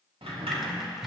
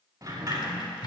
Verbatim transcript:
(no speech)